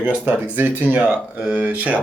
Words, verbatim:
gösterdik. Zeytinyağı e, şey